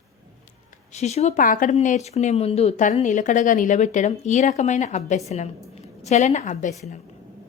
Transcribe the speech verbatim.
శిశువు పాకడం నేర్చుకునే ముందు తల నిలకడగా నిలబెట్టడం ఈ రకమైన అభ్యసనం చలన అభ్యసనం.